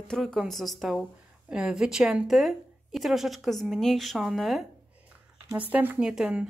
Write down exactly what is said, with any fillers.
Trójkąt został wycięty i troszeczkę zmniejszony. Następnie ten